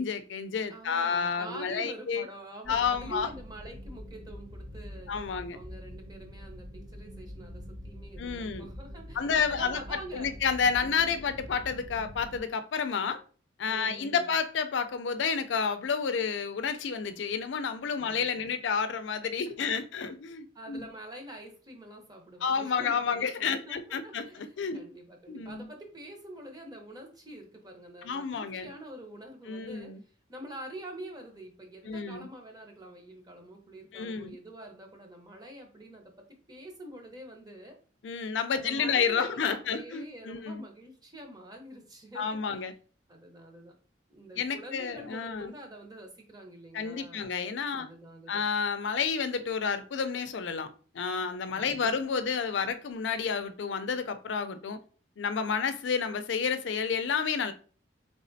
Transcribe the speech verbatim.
கெஞ்ச கெஞ்ச ஆமா. காதல் ஒரு தாமரையே படம். ஆமா. ஆமா. அதுலயும் அந்த மழைக்கு முக்கியத்துவம் குடுத்து, ஆமாங்க. அவங்க ரெண்டு பேருமே அந்த பிக்சரைசேஷன் அத சுத்தியுமே ம். இருந்திருக்கும். அந்த நல்லா அந்த பாட்டு பாப்பாங்க. எனக்கு அந்த நன்னாரே பாட்டு பாட்டதுக்கு பார்த்ததுக்கு அப்பறமா, அ இந்த ம். பாட்ட பார்க்கும்போது தான் எனக்கு அவ்ளோ ஒரு உணர்ச்சி வந்துச்சு. என்னமோ நம்பளும் மழையில நின்னுட்டு ஆடுற மாதிரி. அதுல மழையில ஐஸ்கிரீம் எல்லாம் சாப்பிடுவாங்க. ஆமாங்க, ஆமாங்க. கண்டிப்பா, கண்டிப்பா. ம். அத பத்தி பேசும்பொழுதே அந்த உணர்ச்சி இருக்கு பாருங்க. அந்த ஆமாங்க. மகிழ்ச்சியான ஒரு உணர்வு வந்து ம். நம்மள அறியாமயே வருது. இப்ப எந்த ம். காலமா வேணா இருக்கலாம். வெயில் காலமோ, குளிர்காலமோ ம். எதுவா இருந்தா கூட அந்த மழை அப்படின்னு அத பத்தி பேசும்பொழுதே வந்து, ம். நம்ம அந்த ஜில்லுன்னு மனசே ஆயிர்றோம். வந்து அப்படியே ரொம்ப ம். மகிழ்ச்சியா மாறிருச்சு. ஆமாங்க. அதுதான், அதுதான். இந்த எனக்கு குழந்தைகள் அ. முதற்கொண்டு அத வந்து ரசிக்கிறாங்க இல்லைங்களா? கண்டிப்பாங்க. ஏன்னா, அதுதான், ஆ அதுதான். மழை வந்துட்டு ஒரு அற்புதம்னே சொல்லலாம். ஆ அந்த மழை ம். வரும்போது, அது வரக்கு முன்னாடி ஆகட்டும், வந்ததுக்கு அப்புறம் ஆகட்டும், நம்ம மனசு, நம்ம செய்யற செயல் எல்லாமே நல்